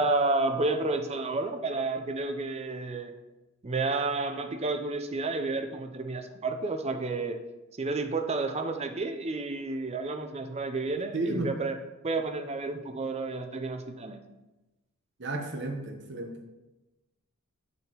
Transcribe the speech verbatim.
Ah, voy a aprovechar ahora para, creo que me ha, me ha picado la curiosidad y voy a ver cómo termina esa parte. O sea que, si no te importa, lo dejamos aquí y hablamos la semana que viene Sí, y voy a, no. poner- voy a ponerme a ver un poco, ¿no?, el ataque de los titanes. Ya, excelente, excelente.